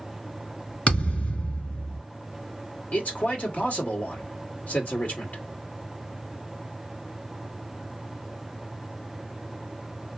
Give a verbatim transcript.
"It's quite a possible one," said Sir Richmond.